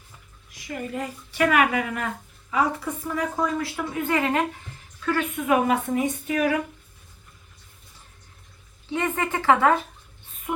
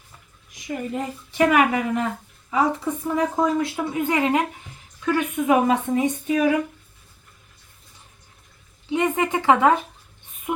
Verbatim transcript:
Şöyle kenarlarına, alt kısmına koymuştum. Üzerinin pürüzsüz olmasını istiyorum. Lezzeti kadar